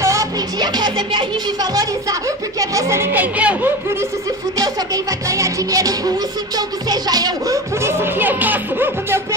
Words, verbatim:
Eu aprendi a fazer minha rima e valorizar, porque você não entendeu. Por isso se fudeu, se alguém vai ganhar dinheiro com isso, então que seja eu. Por isso que eu faço o meu